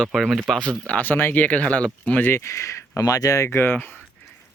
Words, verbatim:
फळ म्हणजे असं असं नाही की एका झाडाला, म्हणजे माझ्या एक